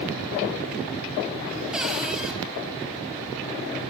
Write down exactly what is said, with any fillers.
(no speech)